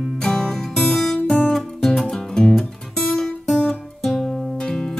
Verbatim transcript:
(no speech)